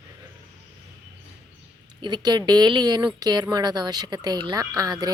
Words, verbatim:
ಇದಕ್ಕೆ ಡೈಲಿ ಏನು ಕೇರ್ ಮಾಡೋದು ಅವಶ್ಯಕತೆ ಇಲ್ಲ, ಆದರೆ